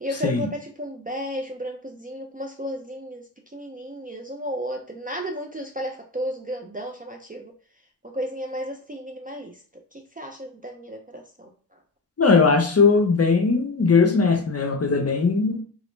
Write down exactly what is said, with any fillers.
E eu quero colocar, Sim. tipo, um bege, um brancozinho, com umas florzinhas pequenininhas, uma ou outra. Nada muito espalhafatoso, grandão, chamativo. Uma coisinha mais assim, minimalista. O que que você acha da minha decoração? Não, eu acho bem Girls Math, né? Uma coisa bem.